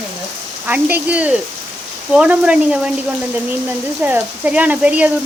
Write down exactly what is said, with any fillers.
அன்றைக்கு போன முறை நீங்கள் வேண்டி கொண்டு வந்த மீன் வந்து சரியான பெரிய